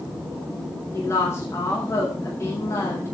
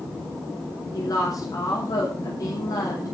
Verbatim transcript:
You lost all hope of being loved